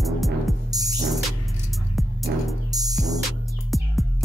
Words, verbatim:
(no speech)